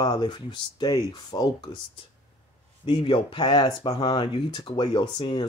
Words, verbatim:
Father, if you stay focused, leave your past behind you. He took away your sins.